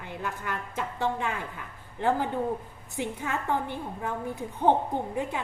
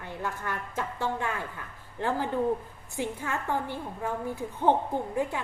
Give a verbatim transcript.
ไอราคาจับต้องได้ค่ะแล้วมาดูสินค้าตอนนี้ของเรามีถึงหกกลุ่มด้วยกัน